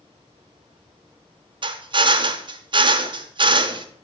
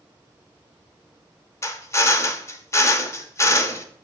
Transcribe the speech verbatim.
(no speech)